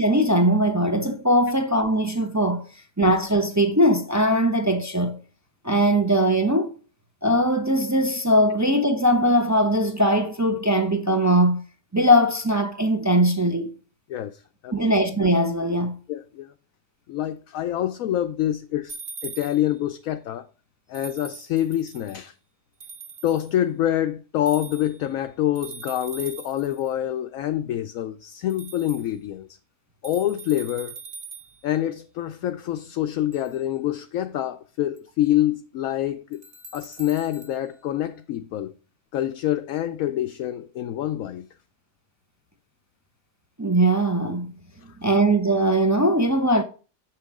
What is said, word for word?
Anytime. Oh my god, it's a perfect combination for natural sweetness and the texture. And uh, you know, uh, this this uh, great example of how this dried fruit can become a beloved snack intentionally, Yes, absolutely. internationally as well. Yeah. Yeah, yeah. Like I also love this. It's Italian bruschetta as a savory snack. Toasted bread topped with tomatoes, garlic, olive oil, and basil. Simple ingredients, all flavored, and it's perfect for social gathering. Bruschetta fe- feels like a snack that connect people, culture, and tradition in one bite. Yeah. And uh, you know, you know what?